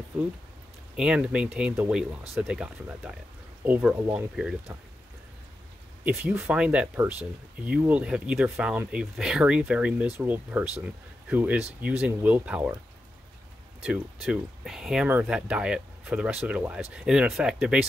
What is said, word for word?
food and maintain the weight loss that they got from that diet over a long period of time. If you find that person, you will have either found a very, very miserable person who is using willpower to to hammer that diet for the rest of their lives. And in effect, they're basically